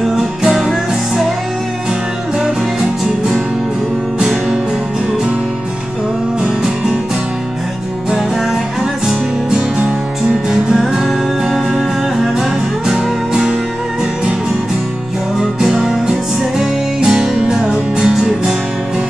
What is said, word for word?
(no speech)